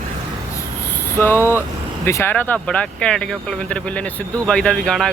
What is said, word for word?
ਸੋ ਦੁਸ਼ਹਿਰਾ ਤਾਂ ਬੜਾ ਘੈਂਟ ਗਿਆ। ਕੁਲਵਿੰਦਰ ਬਿੱਲੇ ਨੇ ਸਿੱਧੂ ਬਾਈ ਦਾ ਵੀ ਗਾਣਾ